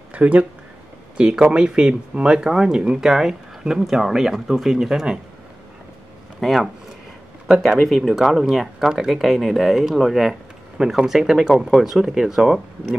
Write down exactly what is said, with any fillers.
Thứ nhất, chỉ có máy phim mới có những cái núm tròn để dặn tua phim như thế này. Thấy không? Tất cả máy phim đều có luôn nha. Có cả cái cây này để lôi ra. Mình không xét tới mấy con point switch hay kỹ thuật số, nhưng